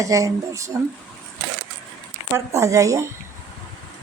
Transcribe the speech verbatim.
जाए दर्शन करता जाइए।